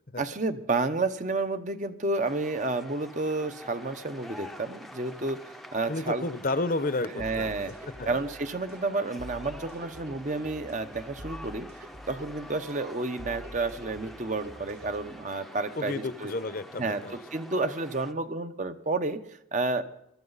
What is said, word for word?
আসলে বাংলা সিনেমার মধ্যে কিন্তু আমি আ মূলত সালমান শাহর মুভি দেখতাম। যেহেতু আ উনি তো সাল খুব দারুণ অভিনয় করতেন। হ্যাঁ, কারণ সেই সময় কিন্তু আমার মানে আমার যখন আসলে মুভি আমি আ দেখা শুরু করি, তখন কিন্তু আসলে ওই নায়কটা আসলে মৃত্যুবরণ করে। কারণ আ তার একটা খুবই হিস্টোরি দুঃখজনক একটা হ্যাঁ, তো ঘটনা। কিন্তু আসলে জন্মগ্রহণ করার পরে আ